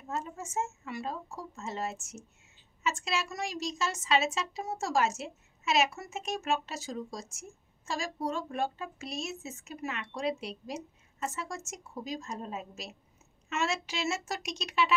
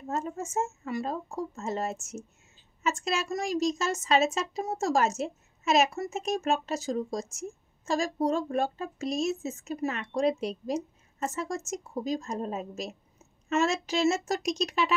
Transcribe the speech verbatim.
ভালোবাসায় আমরাও খুব ভালো আছি। আজকের এখন ওই বিকাল সাড়ে চারটে মতো বাজে, আর এখন থেকেই ব্লগটা শুরু করছি। তবে পুরো ব্লগটা প্লিজ স্কিপ না করে দেখবেন, আশা করছি খুবই ভালো লাগবে। আমাদের ট্রেনের তো টিকিট কাটা